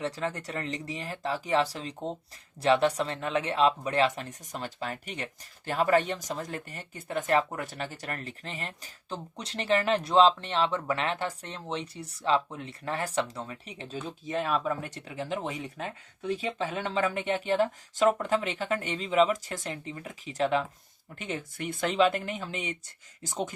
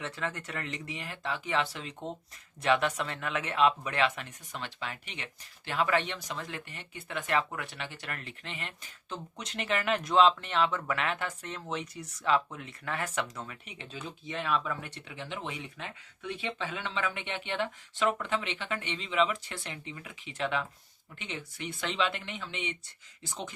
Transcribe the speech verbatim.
रचना के चरण लिख दिए हैं ताकि आप सभी को ज़्यादा समय न लगे, आप बड़े आसानी से समझ पाएं। ठीक है, तो यहाँ पर आइए हम समझ लेते हैं किस तरह से आपको रचना के चरण लिखने हैं। तो कुछ नहीं करना, जो आपने यहाँ पर बनाया था सेम वही चीज़ आपको लिखना है शब्दों में। ठीक है, जो जो किया यहाँ पर हमने चित्र के अंदर वही लिखना है। तो देखिए पहला नंबर हमने क्या किया था, सर्वप्रथम रेखाखंड ए बी बराबर छः सेंटीमीटर खींचा था। ठीक है, सही सही बात है कि नहीं, हमने इसको